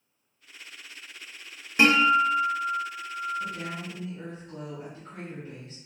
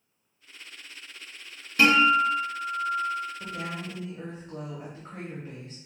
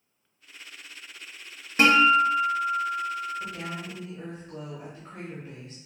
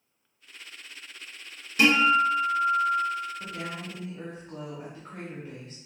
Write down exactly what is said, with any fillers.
Down in the Earth glow at the crater base,